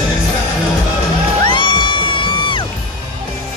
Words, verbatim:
(no speech)